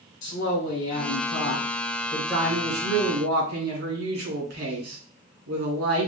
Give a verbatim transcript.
slowly Adam thought, but Dinah was really walking at her usual pace, with a light